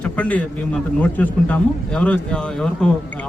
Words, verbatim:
చెప్పండి, మేము అంత నోట్ చేసుకుంటాము. ఎవరో ఎవరికో